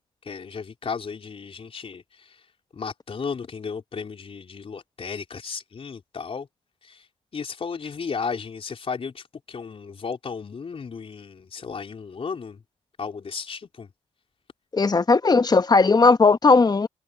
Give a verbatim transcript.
Que é já vi casos aí de gente matando quem ganhou prêmio de, de lotérica, assim, e tal. E você falou de viagem, você faria tipo o quê? Um volta ao mundo em, sei lá, em um ano? Algo desse tipo? Exatamente, eu faria uma volta ao mundo